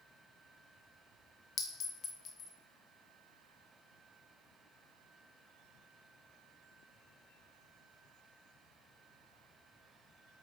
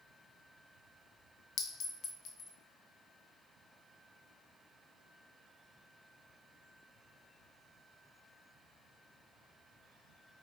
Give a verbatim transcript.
(no speech)